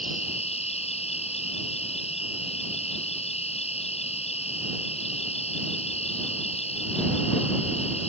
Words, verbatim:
(no speech)